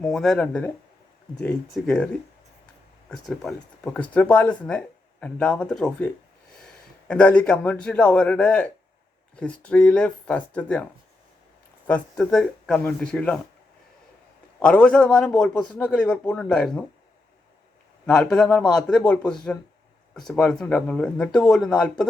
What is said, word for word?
മൂന്ന് രണ്ടിന് ജയിച്ച് കയറി ക്രിസ്റ്റൽ പാലസ്. ഇപ്പോൾ ക്രിസ്റ്റൽ പാലസിന് രണ്ടാമത്തെ ട്രോഫിയായി. എന്തായാലും ഈ കമ്മ്യൂണിറ്റി ഷീൽഡ് അവരുടെ ഹിസ്റ്ററിയിലെ ഫസ്റ്റത്തെയാണ് ഫസ്റ്റത്തെ കമ്മ്യൂണിറ്റി ഷീൽഡാണ്. അറുപത് ശതമാനം ബോൾ പൊസിഷനൊക്കെ ലിവർപൂളിനുണ്ടായിരുന്നു. നാൽപ്പത് ശതമാനം മാത്രമേ ബോൾ പൊസിഷൻ ക്രിസ്റ്റൽ പാലസിന് ഉണ്ടായിരുന്നുള്ളൂ. എന്നിട്ട് പോലും നാൽപ്പത്